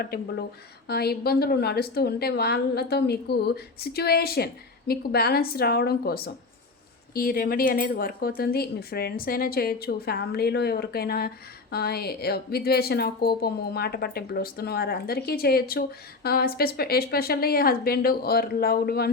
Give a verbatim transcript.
పట్టింపులు ఇబ్బందులు నడుస్తూ ఉంటే వాళ్ళతో మీకు సిచ్యువేషన్ మీకు బ్యాలెన్స్ రావడం కోసం ఈ రెమెడీ అనేది వర్క్ అవుతుంది. మీ ఫ్రెండ్స్ అయినా చేయొచ్చు, ఫ్యామిలీలో ఎవరికైనా విద్వేషణ, కోపము, మాట పట్టింపులు వస్తున్న వారు అందరికీ చేయొచ్చు. స్పెసిఫి especially husband or loved one